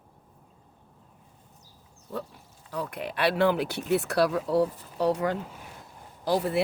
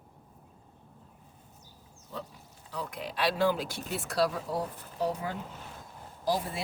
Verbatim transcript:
Okay, I normally keep this cover over over over there.